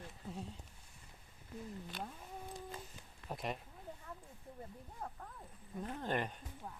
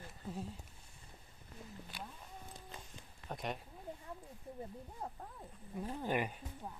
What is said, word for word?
Okay. No.